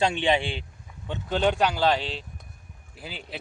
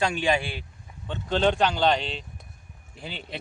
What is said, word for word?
चांगली आहे, परत कलर चांगला आहे. ह्याने